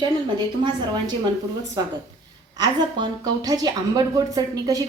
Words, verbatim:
चॅनलमध्ये तुम्हा सर्वांचे मनपूर्वक स्वागत। आज आपण कवठाची आंबट गोड चटणी कशी